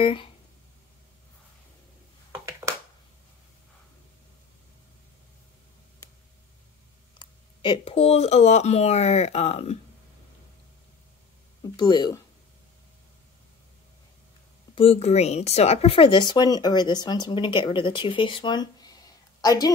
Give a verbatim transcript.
It pulls a lot more um, blue. Blue-green. So I prefer this one over this one, so I'm going to get rid of the Too Faced one. I didn't